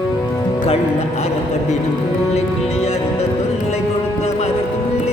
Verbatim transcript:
கள்ள அறப்பட்டினம் பிள்ளைக்கு அருந்த தொல்லை கொடுத்த மரத்துள்ளே